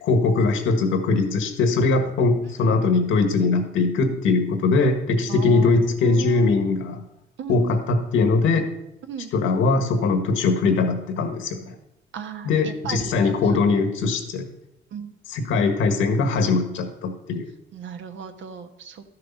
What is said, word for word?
公国が一つ独立して、それがその後にドイツになっていくっていうことで、歴史的にドイツ系住民が多かったっていうので、ヒトラーはそこの土地を取りたがってたんですよね。で、実際に行動に移して世界大戦が始まっちゃったっていう。なるほど。そ